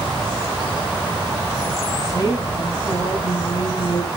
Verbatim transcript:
See? And so we